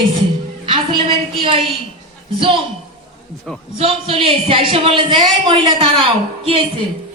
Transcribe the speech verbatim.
আসলে মানে কি ওই জম জম চলে এসে আইসা বলে যে এই মহিলা দাঁড়াও, কি হয়েছে?